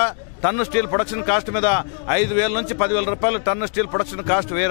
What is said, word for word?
ton steel production cost మీద ఐదు వేల నుంచి పదివేల రూపాయలు టన్ను స్టీల్ ప్రొడక్షన్ కాస్ట్ వేరే